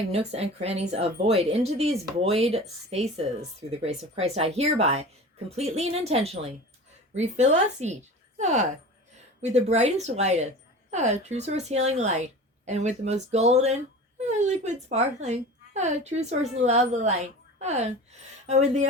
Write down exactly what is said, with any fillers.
nooks and crannies of void, into these void spaces through the grace of Christ. I hereby, completely and intentionally, refill us each ah, with the brightest, whitest, ah, true source healing light, and with the most golden, ah, liquid, sparkling, ah, true source love light, ah, and with the